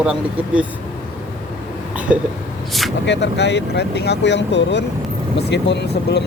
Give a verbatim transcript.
kurang dikit guys. Oke, terkait rating aku yang turun, meskipun sebelum